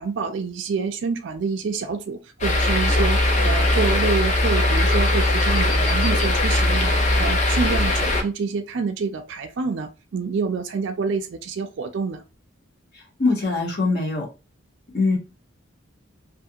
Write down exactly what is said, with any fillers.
环保的一些宣传的一些小组，或者是一些呃，做为会比如说会提倡你们绿色出行啊，呃，尽量减低这些碳的这个排放呢？你你有没有参加过类似的这些活动呢？目前来说没有。嗯。